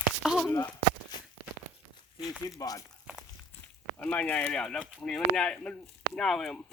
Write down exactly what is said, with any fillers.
สี่สิบบาทมันมาใหญ่แล้วแล้วนี่มันใหญ่มันยาวเลย